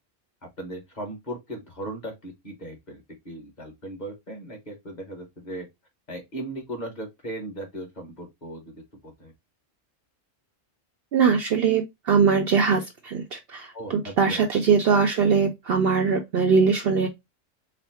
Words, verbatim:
আপনাদের সম্পর্কের ধরনটা আসলে কি টাইপের? এটা কি গার্লফ্রেন্ড বয়ফ্রেন্ড নাকি আসলে দেখা যাচ্ছে যে আ এমনি কোনো আসলে ফ্রেন্ড জাতীয় সম্পর্ক যদি একটু বলতেন? না আসলে আমার যে হাসব্যান্ড ও তো তার আচ্ছা। সাথে যেহেতু আসলে আমার রিলেশন এ